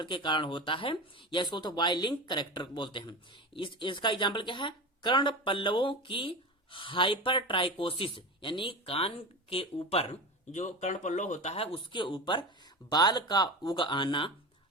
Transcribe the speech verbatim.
के कारण होता है, या इसको तो वाई लिंक करेक्टर बोलते हैं। इस इसका एग्जाम्पल क्या है, कर्ण पल्लवों की हाइपरट्राइकोसिस, यानी कान के ऊपर जो कर्ण पल्लव होता है उसके ऊपर बाल का उग आना